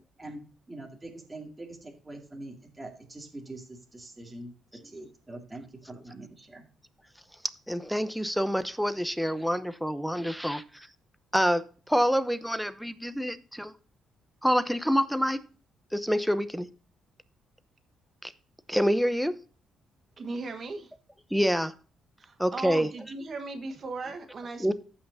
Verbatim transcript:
And, you know, the biggest thing, biggest takeaway for me is that it just reduces decision fatigue. So thank you for allowing me to share. And thank you so much for the share. Wonderful, wonderful. Uh, Paula, we're going to revisit. To, Paula, can you come off the mic? Let's make sure we can. Can we hear you? Can you hear me? Yeah. Okay. Oh, did you hear me before when I spoke?